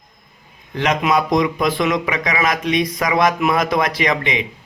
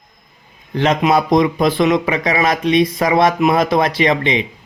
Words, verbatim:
लखमापूर फसवणूक प्रकरणातली सर्वात महत्त्वाची अपडेट